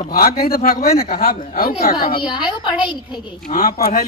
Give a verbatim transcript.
भाग गई तो भगवे ने कहा और का कहा है वो पढ़ाई लिखाई गई। हाँ पढ़ाई